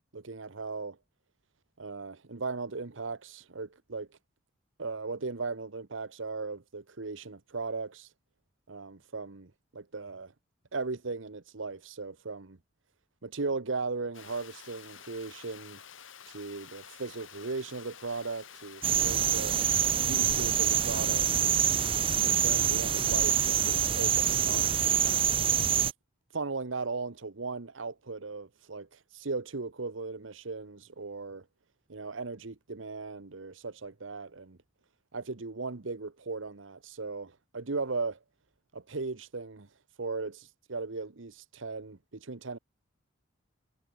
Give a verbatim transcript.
looking at how uh, environmental impacts are like uh, what the environmental impacts are of the creation of products um, from like the everything in its life. So from material gathering, harvesting, and creation, to the physical creation of the product, to the usage of the product, in terms of end of life, and funneling that all into one output of like C O two equivalent emissions, or you know, energy demand or such like that. And I have to do one big report on that. So I do have a a page thing for it. It's, it's got to be at least ten, between ten